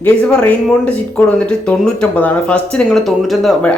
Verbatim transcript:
Guys, ഇപ്പോൾ റെയിൻബോണിൻ്റെ cheat code വന്നിട്ട് തൊണ്ണൂറ്റൊമ്പതാണ്. First നിങ്ങൾ തൊണ്ണൂറ്റൊമ്പത്